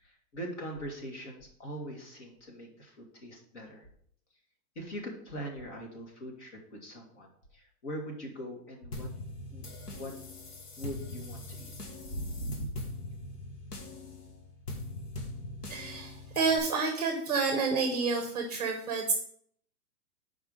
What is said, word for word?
Good conversations always seem to make the food taste better. If you could plan your ideal food trip with someone, where would you go and what what would you want to eat? If I could plan an ideal food trip with